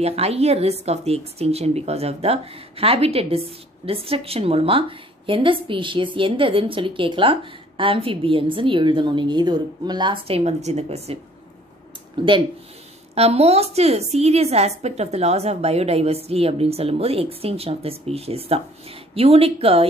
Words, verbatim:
a higher risk of the extinction because of the habitat destruction மூலமா எந்த species எந்த இதுன்னு சொல்லி கேட்கலாம் amphibians ன்னு எழுதணும் நீங்க இது ஒரு லாஸ்ட் டைம் வந்துச்சு இந்த question then uh, most serious aspect of the loss of biodiversity அப்படினு சொல்லும்போது extinction of the species தான் unique uh,